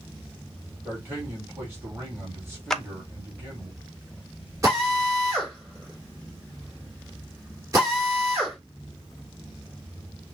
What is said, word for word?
D'Artagnan placed the ring on his finger and again...